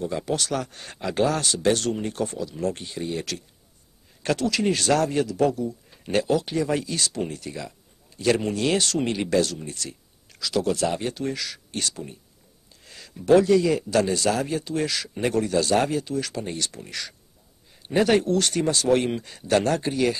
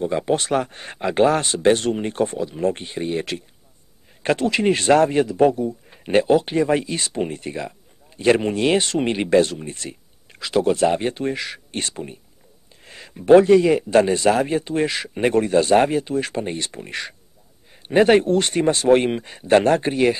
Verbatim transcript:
svoga posla a glas bezumnikov od mnogih riječi. Kad učiniš zavjet Bogu, ne okljevaj ispuniti ga, jer mu nijesu mili bezumnici. Što god zavjetuješ, ispuni. Bolje je da ne zavjetuješ, nego li da zavjetuješ pa ne ispuniš. Ne daj ustima svojim da na grijeh